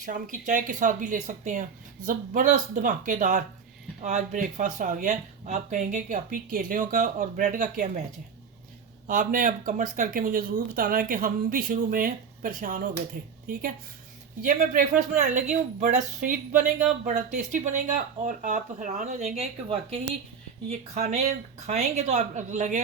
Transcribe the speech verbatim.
शाम की चाय के साथ भी ले सकते हैं। ज़बरदस्त धमाकेदार आज ब्रेकफास्ट आ गया है। आप कहेंगे कि आपकी केलों का और ब्रेड का क्या मैच है। आपने अब कमेंट्स करके मुझे ज़रूर बताना है कि हम भी शुरू में परेशान हो गए थे। ठीक है, ये मैं ब्रेकफास्ट बनाने लगी हूँ। बड़ा स्वीट बनेगा, बड़ा टेस्टी बनेगा और आप हैरान हो जाएंगे कि वाकई ये खाने खाएंगे तो आप लगेगा